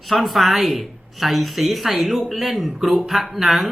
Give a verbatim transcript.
ซ่อนไฟใส่สีใส่ลูกเล่นกรุผนัง